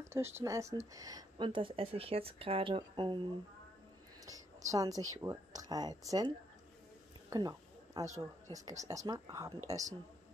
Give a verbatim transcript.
Tisch zum Essen und das esse ich jetzt gerade um zwanzig Uhr dreizehn. Genau, also jetzt gibt es erstmal Abendessen.